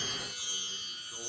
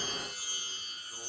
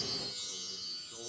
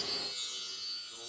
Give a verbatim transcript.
(no speech)